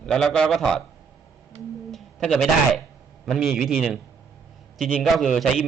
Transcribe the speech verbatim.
แล้วเราก็เราก็ถอดถ้าเกิดไม่ได้มันมีอีกวิธีหนึ่งจริงๆก็คือใช้